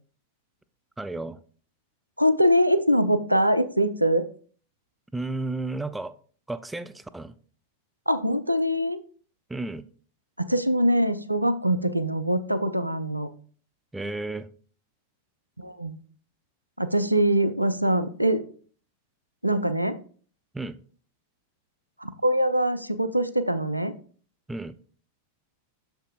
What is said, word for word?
あるよ。本当にいつ登った？いついつ？うーん、なんか、学生の時かな。あ、本当に？うん。私もね、小学校の時に登ったことがあるの。えうん。私はさ、え、なんかね、ー、うん、母親が仕事してたのね。うん、